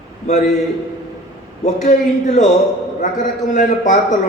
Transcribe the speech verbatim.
మరి ఒకే ఇంటిలో రకరకములైన పాత్రలు